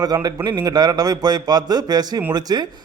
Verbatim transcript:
contact பண்ணி நீங்கள் டைரெக்டாகவே போய் பார்த்து பேசி முடித்து